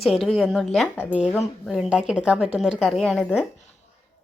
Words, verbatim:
ചേരുവയൊന്നുമില്ല, വേഗം ഉണ്ടാക്കിയെടുക്കാൻ പറ്റുന്നൊരു കറിയാണിത്.